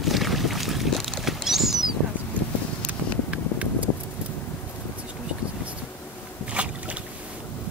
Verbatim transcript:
(no speech)